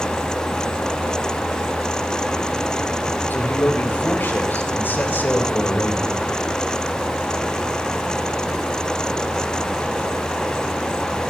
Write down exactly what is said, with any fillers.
So we opened four ships and set sail for Arabia.